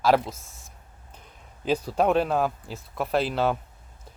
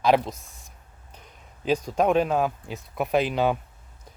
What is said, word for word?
arbuz. Jest tu taurena, jest tu kofeina,